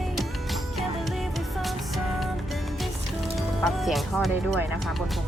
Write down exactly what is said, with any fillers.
ปรับเสียงท่อได้ด้วยนะคะบนพวง